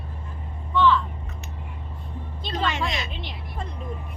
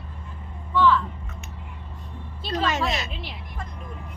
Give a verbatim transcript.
พ่อกินกับพ่อเอกด้วยเนี่ยคนดู